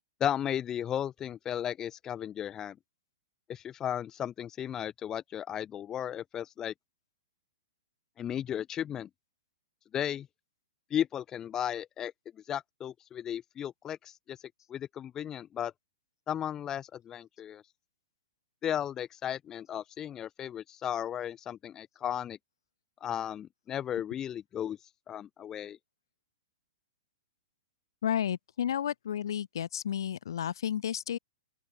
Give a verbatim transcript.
That made the whole thing feel like a scavenger hunt. If you found something similar to what your idol wore, it feels like a major achievement. Today, people can buy e- exact dopes with a few clicks, just a, with a convenient but someone less adventurous. Still, the excitement of seeing your favorite star wearing something iconic um, never really goes um, away. Right. You know what really gets me laughing these days?